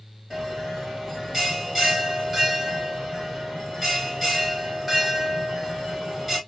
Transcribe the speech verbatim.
(no speech)